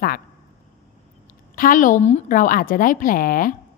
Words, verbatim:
สักถ้าล้มเราอาจจะได้แผล